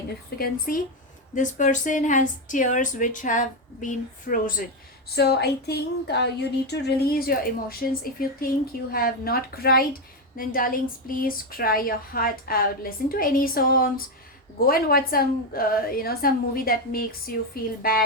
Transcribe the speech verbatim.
If you can see, this person has tears which have been frozen. So I think uh, you need to release your emotions. If you think you have not cried, then darlings, please cry your heart out. Listen to any songs. Go and watch some, uh, you know, some movie that makes you feel bad.